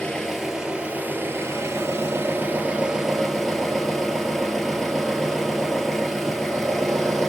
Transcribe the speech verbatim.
(no speech)